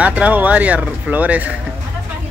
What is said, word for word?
Ah, trajo varias flores.